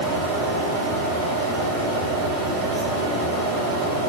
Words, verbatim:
(no speech)